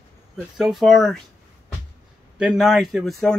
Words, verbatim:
But so far, been nice. It was so